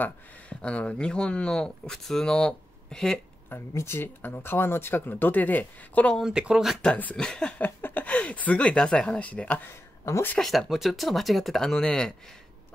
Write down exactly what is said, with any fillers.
あの日本の普通のへ道、あの川の近くの土手でコローンって転がったんですよねすごいダサい話で、あ、もしかしたらもうちょ、ちょっと間違ってた。あのね